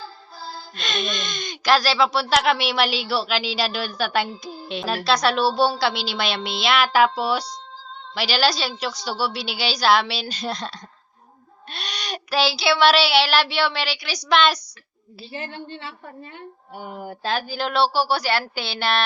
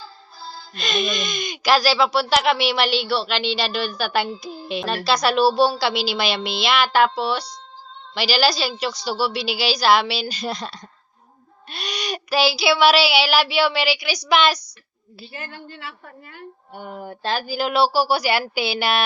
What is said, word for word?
Kasi papunta kami maligo kanina doon sa tangke. Nagkasalubong kami ni Maya Mia. Tapos, may dala siyang chokes to go binigay sa amin. Thank you, Maring. I love you. Merry Christmas. Bigay lang din ako niya. Oh, tapos niloloko ko si Ante na